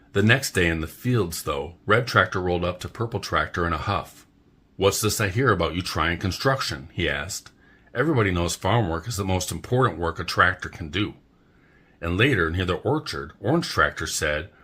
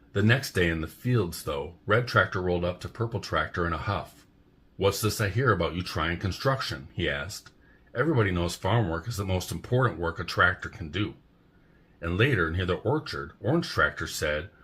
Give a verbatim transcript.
The next day in the fields, though, Red Tractor rolled up to Purple Tractor in a huff. "What's this I hear about you trying construction?" he asked. "Everybody knows farm work is the most important work a tractor can do." And later, near the orchard, Orange Tractor said,